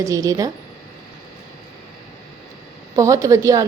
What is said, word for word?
ਜੀਰੇ ਦਾ ਬਹੁਤ ਵਧੀਆ